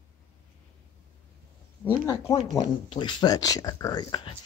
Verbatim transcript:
You're not quite wanting to play fetch yet, are you?